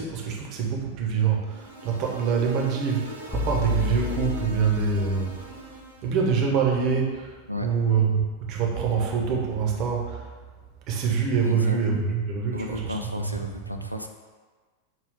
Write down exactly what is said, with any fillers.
Parce que je trouve que c'est beaucoup plus vivant. La, la, les Maldives, à part des vieux couples ou bien des, euh, ou bien des jeunes mariés, ouais. où, euh, où tu vas te prendre en photo pour Insta, et c'est vu et revu et revu, et revu tu vois.